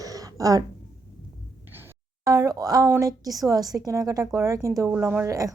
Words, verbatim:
আর আর অনেক কিছু আছে কেনাকাটা করার, কিন্তু ওগুলো আমার এখন